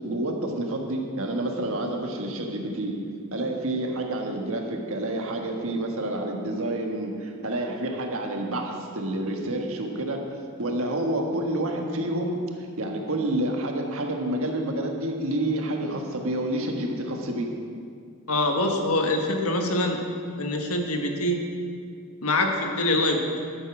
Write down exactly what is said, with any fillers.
والتصنيفات دي يعني انا مثلا لو عايز اخش للشات جي بي تي الاقي في حاجه عن الجرافيك، الاقي حاجه في مثلا عن الديزاين، الاقي في حاجه عن البحث الريسيرش وكده، ولا هو كل واحد فيهم يعني كل حاجه حاجه من مجال من المجالات دي ليه حاجه خاصه بيها وليه شات جي بي تي خاص بيه؟ اه بص، هو الفكره مثلا ان الشات جي بي تي معاك في الديلي لايف